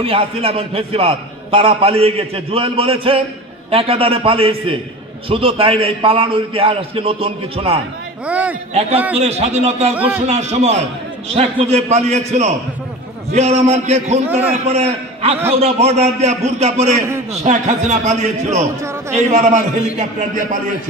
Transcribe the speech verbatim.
হাসিনা এবং ফেসিবাদ তারা পালিয়ে গেছে। জুয়েল বলেছে একাধারে পালিয়েছে, শুধু তাই নেই, পালানোর ইতিহাস আজকে নতুন কিছু না। একাত্তরের স্বাধীনতার ঘোষণার সময় শেখ মুজিব পালিয়েছিল, জিয়া রহমানকে খুন করার পরে আখাউড়া বর্ডার দিয়ে বুরকা পরে শেখ হাসিনা পালিয়েছিল, এইবার আবার হেলিকপ্টার দিয়ে পালিয়েছে।